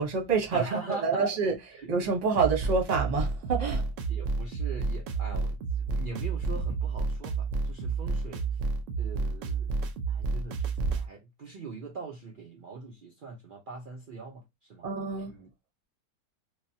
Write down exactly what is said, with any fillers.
我说被炒成粉难道是有什么不好的说法吗？也不是，也哎，也没有说很不好的说法，就是风水，呃，还真的是还不是有一个道士给毛主席算什么八三四幺吗？是吗？嗯。